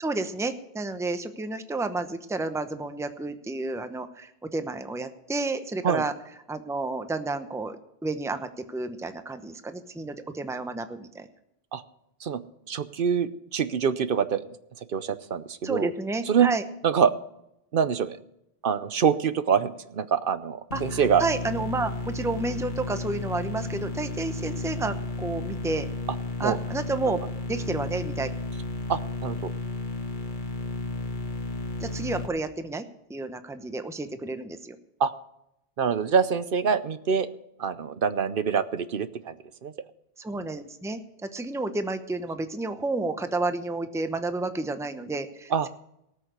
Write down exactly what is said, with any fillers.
そうですね。なので、初級の人はまず来たらまず盆略っていうあの、お点前をやって、それかはい。らあの、だんだんこう上に上がってくみたいな感じですかね。次のお点前を学ぶみたいな。あ、その初級、中級、上級とかってさっきおっしゃってたんですけそうでど、すね、それ、はい。なんか、なんでしょうね、あの昇級とかあるんですよ。なんかあのあ、先生がはい、あの、まあ、もちろんお免状とかそういうのはありますけど、大体先生がこう見て、あ、あ、あもなたもうできてるわねみたいあ、なるほど。じゃ次はこれやってみない？っていうような感じで教えてくれるんですよ。あ、なるほど。じゃあ先生が見て、あのだんだんレベルアップできるって感じですね、じゃあ。そうなんですね。だ次のお点前っていうのも別に本を傍りに置いて学ぶわけじゃないので、ぜあ。